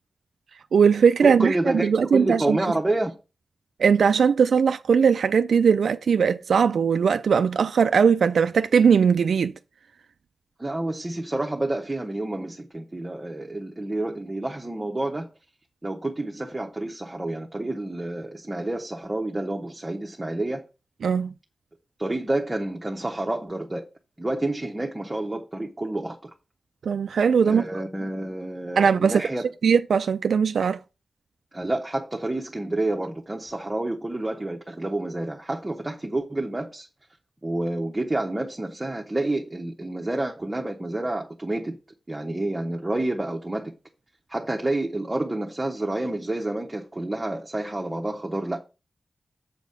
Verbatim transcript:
والفكرة ان كل احنا ده جايب دلوقتي انت كل عشان قومية تص... عربية. انت عشان تصلح كل الحاجات دي دلوقتي بقت صعب، والوقت بقى متأخر قوي، فانت محتاج تبني من جديد. لا هو السيسي بصراحة بدأ فيها من يوم ما مسك. انت لا- اللي اللي يلاحظ الموضوع ده، لو كنت بتسافري على الطريق الصحراوي، يعني طريق الإسماعيلية الصحراوي ده اللي هو بورسعيد إسماعيلية، اه. الطريق ده كان كان صحراء جرداء. دلوقتي امشي هناك ما شاء الله الطريق كله أخضر. طب حلو ده. ما انا آه، ما بسافرش الناحية كتير فعشان كده مش عارفه. لا حتى طريق اسكندرية برضو كان صحراوي، وكل الوقت بقت أغلبه مزارع. حتى لو فتحتي جوجل مابس و- وجيتي على المابس نفسها، هتلاقي ال- المزارع كلها بقت مزارع اوتوميتد. يعني ايه؟ يعني الري بقى اوتوماتيك. حتى هتلاقي الارض نفسها الزراعيه مش زي زمان كانت كلها سايحه على بعضها خضار، لا